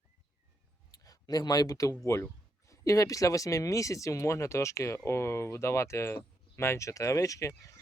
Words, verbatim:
у них має бути в волю. І вже після восьми місяців можна трошки о, давати менше травички,